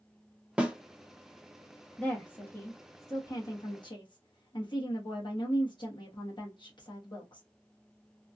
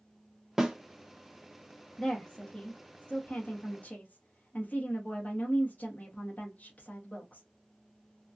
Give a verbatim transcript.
"There," said he, still panting from the chase, and seating the boy by no means gently upon the bench beside Wilkes.